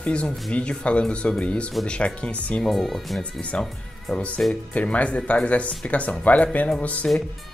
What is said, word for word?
Fiz um vídeo falando sobre isso, vou deixar aqui em cima ou aqui na descrição para você ter mais detalhes dessa explicação. Vale a pena você